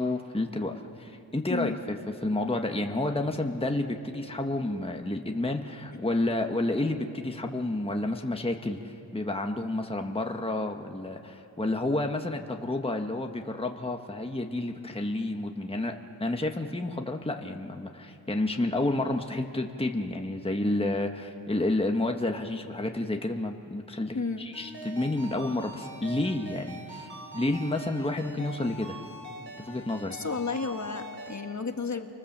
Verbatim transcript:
في ليلة الوقفة. أنتِ إيه رأيِك في في في الموضوع ده؟ يعني هو ده مثلًا ده اللي بيبتدي يسحبهم للإدمان والّا والّا إيه اللي بيبتدي يسحبهم والّا مثلًا مشاكل بيبقى عندهم مثلًا برّه والّا والّا هو مثلًا التجربة اللي هو بيجرّبها فهي دي اللي بتخلّيه مدمن؟ يعني أنا أنا شايف إن في مخدرات لأ، يعني ما ما يعني مش من أول مرّة مستحيل ت تدمن، يعني زي ال ال ال المواد زي الحشيش والحاجات اللي زي كده ما ما إمم. بتخلّيكيش تدمني من أول مرّة، بس ليه يعني ليه مثلًا الواحد ممكن يوصل لكده؟ أنتِ في وجهة نظرِك؟ بُص والله هو يعني من وجهة نظري